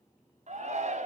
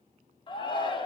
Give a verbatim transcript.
(no speech)